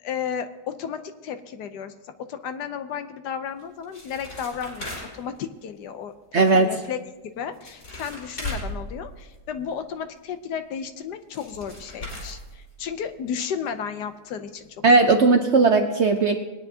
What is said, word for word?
e, otomatik tepki veriyoruz. Mesela otom annenle baban gibi davrandığın zaman bilerek davranmıyorsun. Otomatik geliyor o evet. refleks gibi. Sen düşünmeden oluyor. Ve bu otomatik tepkileri değiştirmek çok zor bir şeymiş. Çünkü düşünmeden yaptığın için çok Evet, zor. Otomatik olarak şey yapıyor.